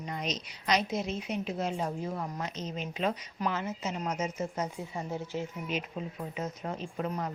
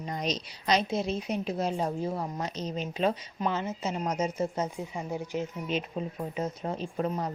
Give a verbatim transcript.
ఉన్నాయి. అయితే రీసెంట్గా లవ్ యూ అమ్మ ఈవెంట్లో మానస్ తన మదర్తో కలిసి సందడి చేసిన బ్యూటిఫుల్ ఫొటోస్లో ఇప్పుడు మా